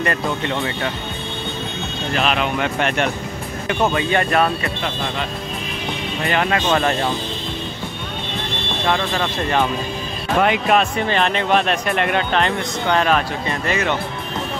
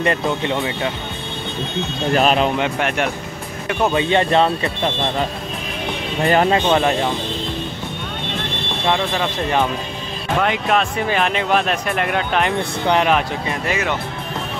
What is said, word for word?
दो किलोमीटर जा रहा हूँ मैं पैदल। देखो भैया जाम कितना सारा है, भयानक वाला जाम, चारों तरफ से जाम है भाई। काशी में आने के बाद ऐसे लग रहा है टाइम स्क्वायर आ चुके हैं, देख रहे हो।